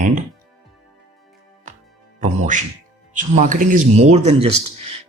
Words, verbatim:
and promotion. So marketing is more than just